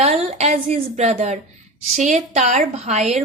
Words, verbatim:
as his brother, সে তার ভাইয়ের